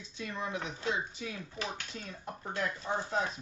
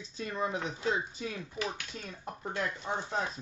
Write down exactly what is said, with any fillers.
sixteen, run to the thirteen, fourteen, Upper Deck Artifacts.